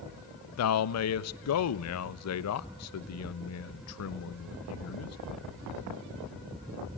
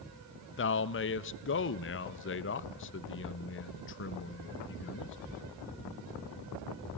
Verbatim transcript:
"Thou mayest go now, Zadok," said the young man, trembling with eagerness.